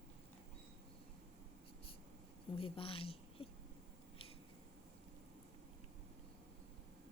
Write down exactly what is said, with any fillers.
บ๊ายบาย